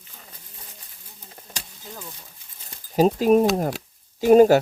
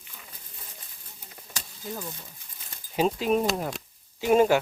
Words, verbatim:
เห็นหรือเปล่าเห็นติ่งนึงครับติ่งนึงกับ